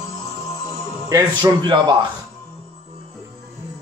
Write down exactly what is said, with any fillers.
Er ist schon wieder wach.